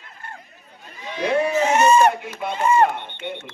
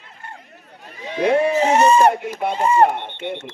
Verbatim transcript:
Very good tackle, Babakla. Careful.